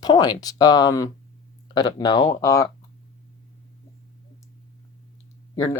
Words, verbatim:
point? Um, I don't know. Uh, you're